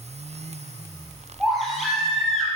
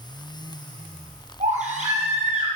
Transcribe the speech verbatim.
(no speech)